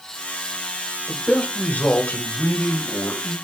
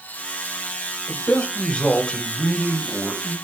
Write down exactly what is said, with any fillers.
The best result in reading or